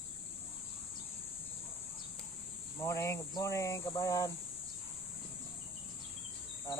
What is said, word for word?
Good morning, good morning kabayan.